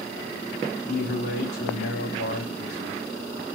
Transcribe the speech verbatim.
Lead her way to the narrow bar.